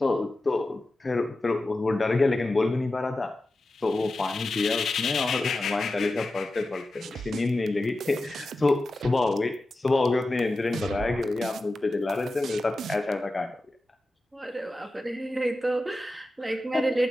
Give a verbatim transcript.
तो तो फिर फिर वो डर गया लेकिन बोल भी नहीं पा रहा था। तो वो पानी पिया उसने और हनुमान चालीसा पढ़ते पढ़ते उसकी नींद नहीं लगी। तो सुबह हो गई, सुबह हो गई उसने इंसिडेंट बताया कि भैया आप मुझ पे चिल्ला रहे थे, मेरे साथ ऐसा ऐसा कांड हो गया। अरे बाप रे, ये तो लाइक मैं रिलेट